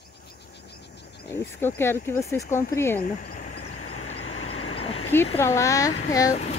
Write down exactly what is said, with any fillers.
É isso que eu quero que vocês compreendam. Aqui pra lá é